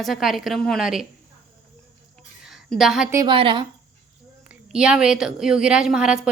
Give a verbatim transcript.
कार्यक्रम होणार आहे दहा ते बारा या वेळेत योगीराज महाराज